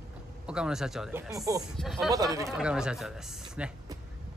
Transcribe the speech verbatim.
岡村社長です。岡村社長ですね。